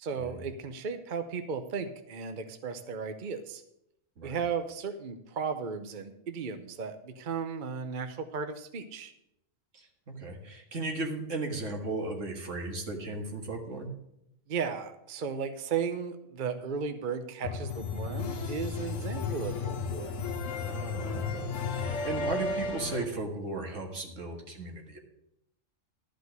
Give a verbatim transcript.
so it can shape how people think and express their ideas. We Right. have certain proverbs and idioms that become a natural part of speech. Okay. Can you give an example of a phrase that came from folklore? Yeah, so like saying the early bird catches the worm is an example of folklore. Ah, okay. And why do people say folklore helps build community?